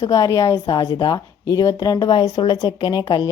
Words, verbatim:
വയസ്സുകാരിയായ സാജിദ ഇരുപത്തിരണ്ട് വയസ്സുള്ള ചെക്കനെ കല്യാണം